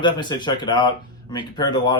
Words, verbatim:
Definitely say check it out. I mean, compared to a lot of